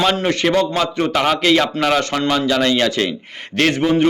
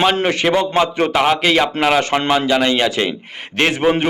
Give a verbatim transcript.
সামান্য সেবক মাত্র তাহাকেই আপনারা সম্মান জানাইয়াছেন। দেশবন্ধু